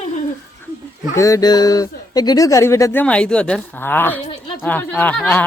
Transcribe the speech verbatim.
ગુડુ એ ગુડુ કરી બેટા તેમ આવી તું અધર હા હા હા